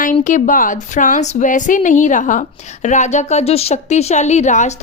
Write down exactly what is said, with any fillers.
Line के बाद France वैसे नहीं रहा। राजा का जो शक्तिशाली राज